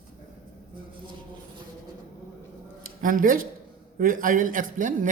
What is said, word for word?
And rest I will explain.